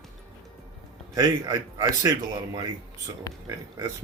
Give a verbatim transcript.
Hey, I, I saved a lot of money, so hey, that's